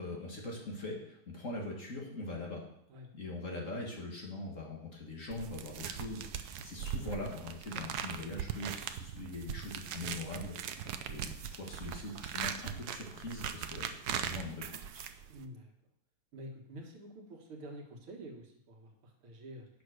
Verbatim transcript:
euh, on ne sait pas ce qu'on fait, on prend la voiture, on va là-bas. Ouais. Et on va là-bas, et sur le chemin, on va rencontrer des gens, on va voir des choses. C'est souvent là, en réalité, dans un voyage, qu'il y a des choses les plus mémorables, et pouvoir se laisser un peu de surprise, parce que c'est vraiment vrai. D'accord. Bah, écoute, merci beaucoup pour ce dernier conseil, et aussi pour avoir partagé